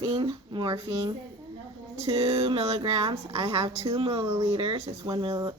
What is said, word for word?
morphine, morphine, two milligrams. I have two milliliters. It's one mil,